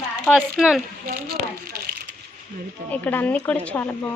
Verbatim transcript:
వస్తున్నాను. ఇక్కడ అన్ని కూడా చాలా బాగుంది.